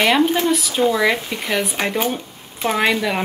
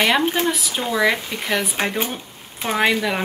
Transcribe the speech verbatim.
I am going to store it because I don't find that I'm